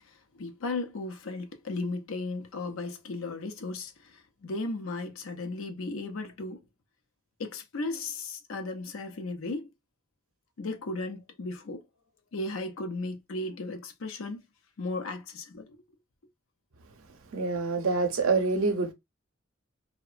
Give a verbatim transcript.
People who felt limited or by skill or resource, they might suddenly be able to express uh, themselves in a way they couldn't before. A I could make creative expression more accessible. Yeah, that's a really good